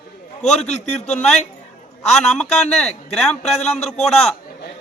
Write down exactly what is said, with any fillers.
కోరికలు తీరుతున్నాయి. ఆ నమ్మకాన్ని గ్రామ ప్రజలందరూ కూడా